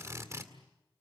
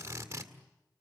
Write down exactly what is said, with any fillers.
(no speech)